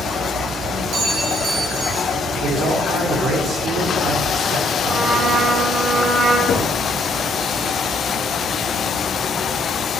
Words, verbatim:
There's all kinds of great steam.